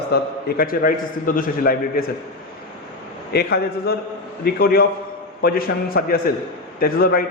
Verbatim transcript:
असतात, एकाचे राईट्स असतील तर दुसऱ्याची लायबिलिटी असेल. एखाद्याचं जर रिकव्हरी ऑफ पोजेशनसाठी असेल, त्याचं जर राईट